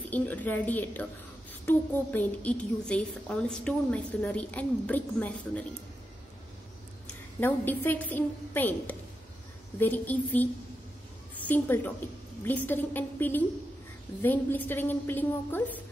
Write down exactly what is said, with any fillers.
In radiator, stucco paint, it uses on stone masonry and brick masonry. Now defects in paint, very easy, simple topic. Blistering and peeling. When blistering and peeling occurs,